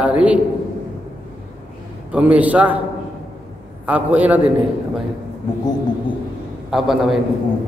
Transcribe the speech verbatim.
Hari pemisah Al-Quran ini apa ya? Buku-buku apa namanya buku?